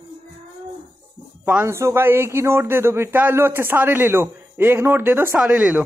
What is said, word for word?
पाँच सौ का एक ही नोट दे दो बेटा। लो अच्छा सारे ले लो, एक नोट दे दो, सारे ले लो।